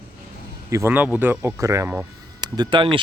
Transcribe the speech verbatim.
і вона буде окремо. Детальніше